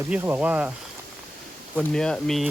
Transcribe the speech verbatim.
พี่เขาบอกว่าวันนี้มี